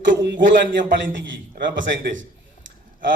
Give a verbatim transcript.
keunggulan yang paling tinggi dalam bahasa Inggris.